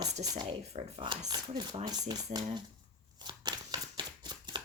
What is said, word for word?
to say for advice. What advice is there?